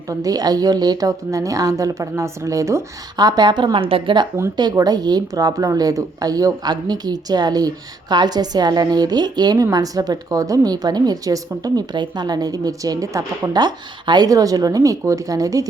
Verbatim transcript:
ఉంటుంది. అయ్యో లేట్ అవుతుందని ఆందోళన పడనవసరం లేదు. ఆ పేపర్ మన దగ్గర ఉంటే కూడా ఏం ప్రాబ్లం లేదు. అయ్యో అగ్నికి ఇచ్చేయాలి, కాల్ చేసేయాలి అనేది ఏమీ మనసులో పెట్టుకోవద్దు. మీ పని మీరు చేసుకుంటూ మీ ప్రయత్నాలు అనేది మీరు చేయండి. తప్పకుండా ఐదు రోజుల్లోనే మీ కోరిక అనేది